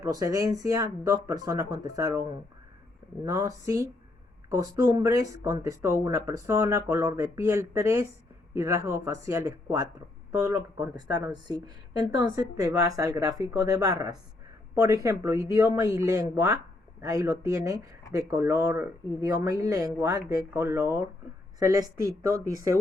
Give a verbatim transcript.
Procedencia, dos personas contestaron no, sí. Costumbres, contestó una persona. Color de piel, tres. Y rasgos faciales, cuatro. Todo lo que contestaron sí. Entonces te vas al gráfico de barras. Por ejemplo, idioma y lengua. Ahí lo tiene de color idioma y lengua, de color celestito. Dice